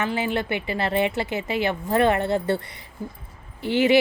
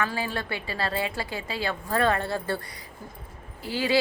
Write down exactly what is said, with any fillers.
ఆన్లైన్లో పెట్టిన రేట్లకైతే ఎవ్వరూ అడగద్దు. ఈ రే